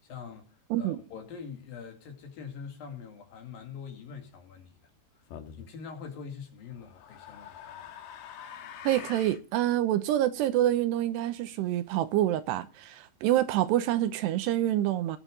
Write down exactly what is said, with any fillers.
像呃，嗯，我对于呃这这健身上面我还蛮多疑问想问你的。好的，你平常会做一些什么运动？我可以先问一下吗？可以可以，嗯，我做的最多的运动应该是属于跑步了吧，因为跑步算是全身运动嘛。